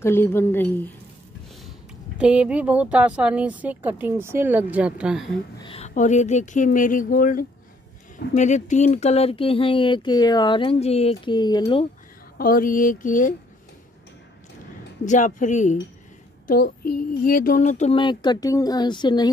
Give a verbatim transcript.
कली बन रही है। तो ये भी बहुत आसानी से कटिंग से लग जाता है। और ये देखिए मेरीगोल्ड मेरे तीन कलर के हैं, एक ये ऑरेंज, एक ये येलो और एक ये जाफरी। तो ये दोनों तो मैं कटिंग से नहीं